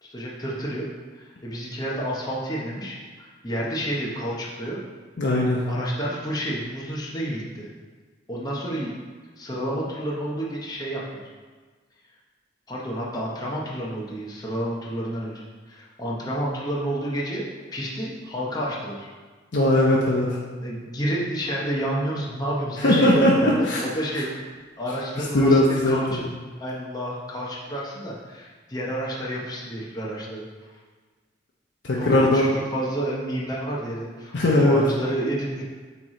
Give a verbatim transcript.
Tutacak tırtır yok. E bizimkiler de asfaltı yenilemiş. Yerde şey yok, kauçuk da yok. Aynen. Araçlar full şey, buzun üstüne gitti. Ondan sonra sıralama turlarının olduğu gece şey yaptılar. Pardon, hatta antrenman turlarının olduğu gece, sıralama turlarından önce. Antrenman turlarının olduğu gece pisti halka açtılar. Aa, evet evet. E, girip içeride yanmıyorsun, ne yapıyorsun? Şey yani. O da şey, araçların orası kauçuk. Aynen, Allah kauçuk bıraksın da diğer araçlara yapışsın diye, bir araçları. Tekrar çok fazla mimler var diye. O araçları edindik.